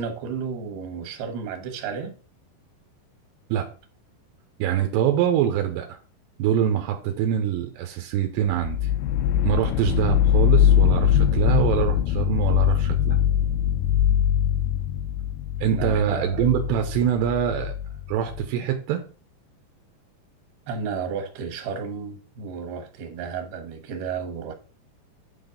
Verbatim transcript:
أنا كله شرم ما عدتش عليه. لا، يعني طابة والغردقة دول المحطتين الأساسيتين عندي. ما روحتش دهب خالص، ولا أعرف شكلها، ولا روحت شرم ولا أعرف شكلها. أنت لا احنا الجنب بتاع سينا ده روحت فيه حتة؟ أنا روحت شرم ورحت دهب قبل كده ورحت